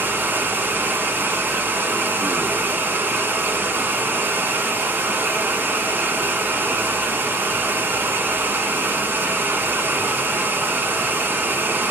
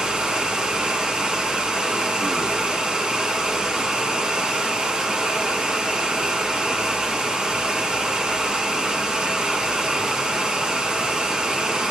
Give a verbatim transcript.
(no speech)